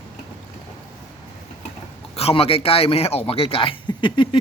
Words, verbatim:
เข้ามาใกล้ๆไม่ให้ออกมาไกลๆ